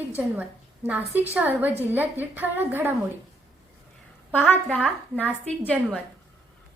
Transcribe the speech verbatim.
एक जानेवारी, नाशिक शहर व जिल्ह्यातील ठळक घडामोडी पाहत रहा नाशिक जनमत।